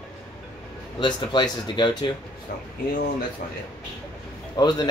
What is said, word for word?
list of places to go to. So, heal, that's not it. What was the